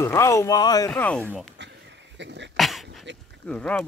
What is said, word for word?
Rauma, ai Rauma. Kyllä Rauma.